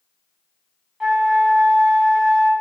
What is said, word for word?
(no speech)